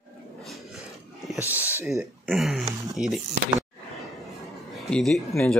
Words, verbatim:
yes ఇది ఇది ఇది నేను